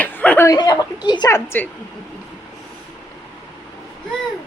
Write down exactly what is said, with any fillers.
আমার কি সাজছে